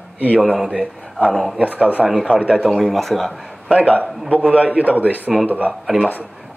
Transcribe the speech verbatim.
いいようなので、あの安和さんに代わりたいと思いますが、何か僕が言ったことで質問とかあります？